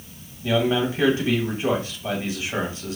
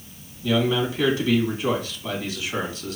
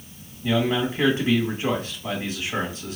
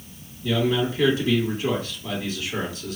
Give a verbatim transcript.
The young men appeared to be rejoiced by these assurances,